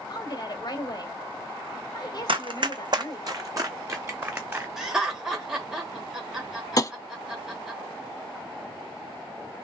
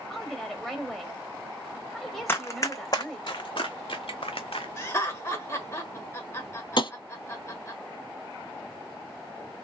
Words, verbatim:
I'll get at it right away. I guess you remember that hurry.